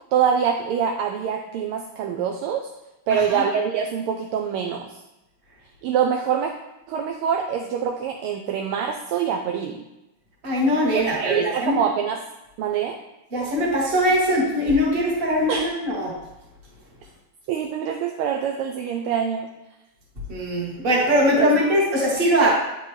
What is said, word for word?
todavía había, había climas calurosos, pero ya Ajá. había días un poquito menos. Y lo mejor, mejor, mejor es yo creo que entre marzo y abril. Ay, no, nena, pero ya Está se como me, apenas, mandé. ya se me pasó eso y no quiero esperar un año. Sí, tendrías que esperarte hasta el siguiente año. Mm, bueno, pero me prometes, o sea, sí lo hago.